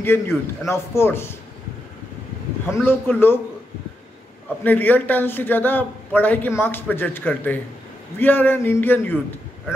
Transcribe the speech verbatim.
Indian youth end of course हम लोग को लोग अपने रियल टैलेंट से ज़्यादा पढ़ाई के मार्क्स पर जज करते हैं. We are an Indian youth.